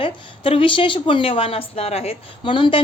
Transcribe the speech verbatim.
तर विशेष पुण्यवान असणार आहेत म्हणून